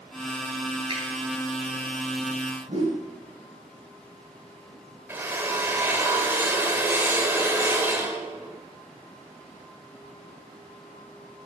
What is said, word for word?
(no speech)